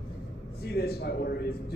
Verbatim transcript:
See this, my order is